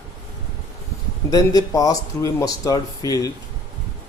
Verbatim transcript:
Then they passed through a mustard field.